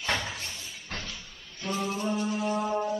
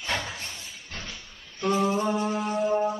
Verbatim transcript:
(no speech)